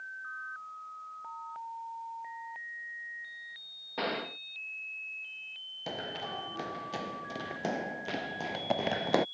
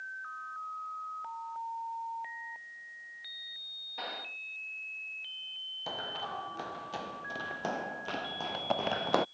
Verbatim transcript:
(no speech)